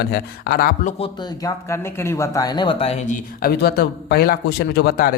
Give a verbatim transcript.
है। और आप लोग को तो ज्ञात करने के लिए बताए नहीं बताए हैं जी, अभी तो, तो पहला क्वेश्चन में जो बता रहे